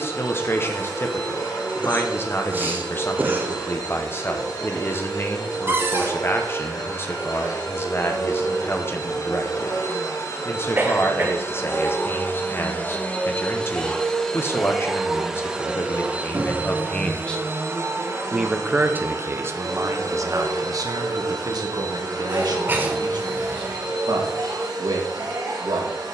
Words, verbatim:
This illustration is typical. Mind is not a name for something to complete by itself. It is a name for a course of action insofar as that is intelligently directed. Insofar, that is to say, as aims and enter into with selection and means to further the attainment of aims. We recur to the case where mind is not concerned with the physical manipulation of instruments, but with what